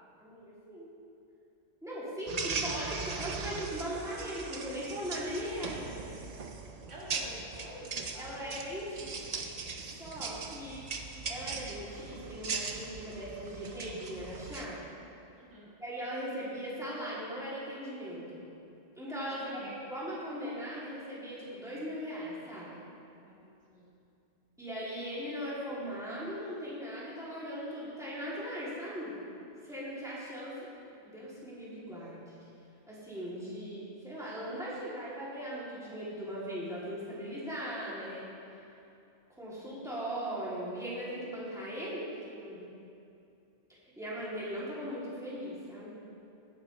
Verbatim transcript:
E aí ela recebia salário, não era atendimento. Então ela, igual uma condenada, recebia tipo dois mil reais, sabe? E aí ele não é formado, não tem nada e tá largando tudo, tá indo atrás, sabe? Sendo que a chance, Deus me livre e guarde. Assim, de, sei lá, ela não vai chegar e vai ganhar muito dinheiro de uma vez, ela tem que estabilizar, né? Consultório, e ainda tem que bancar ele, porque... E a mãe dele não tava muito feliz, sabe?